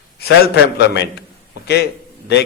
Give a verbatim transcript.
self-employment. Okay, they